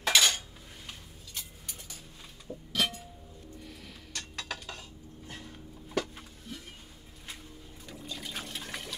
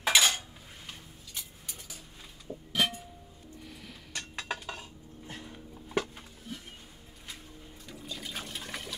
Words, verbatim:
(no speech)